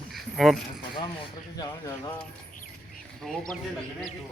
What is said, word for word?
ਪਤਾ ਮੋਟਰ ਤੇ ਜਾਣਾ ਜ਼ਿਆਦਾ ਦੋ ਬੰਦੇ ਲੱਗਣੇ।